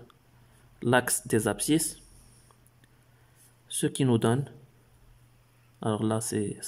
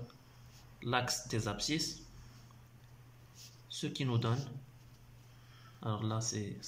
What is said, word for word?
l'axe des abscisses, ce qui nous donne, alors là c'est